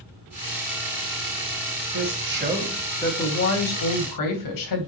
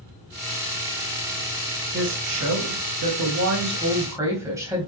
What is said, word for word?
This showed that the water's old crayfish had